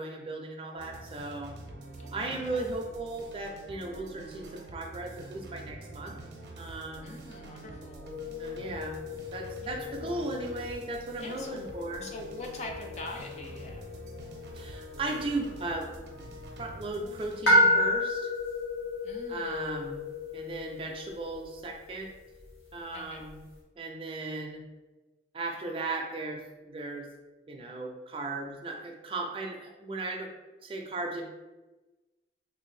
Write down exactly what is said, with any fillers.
join a building and all that. So I am really hopeful that, you know, we'll start seeing some progress at least by next month. Um, so yeah, that's that's the goal anyway. That's what I'm yeah, hoping so, for. So what type of diet do you have? I do uh, front load protein first, mm. um, and then vegetables second, um, okay. and then after that there's there's you know carbs. Not uh, comp. And when I say carbs,